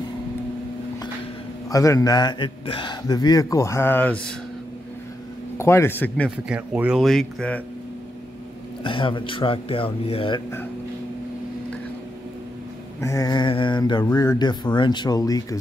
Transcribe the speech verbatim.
Other than that, it, the vehicle has quite a significant oil leak that I haven't tracked down yet. And a rear differential leak as